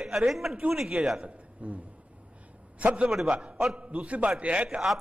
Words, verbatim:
Arrangement क्यों नहीं किया जा सकता? सबसे बड़ी बात। और दूसरी बात यह है कि आप